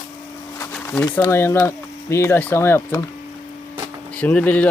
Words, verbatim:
Nisan ayında bir ilaçlama yaptım. Şimdi bir